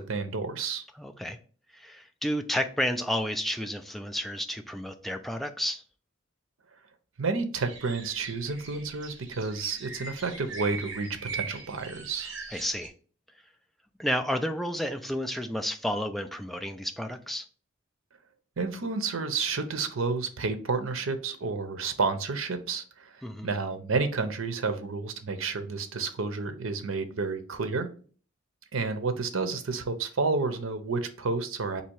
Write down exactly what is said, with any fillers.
that they endorse. Okay. Do tech brands always choose influencers to promote their products? Many tech brands choose influencers because it's an effective way to reach potential buyers. I see. Now, are there rules that influencers must follow when promoting these products? Influencers should disclose paid partnerships or sponsorships. Hmm. Now, many countries have rules to make sure this disclosure is made very clear. And what this does is this helps followers know which posts are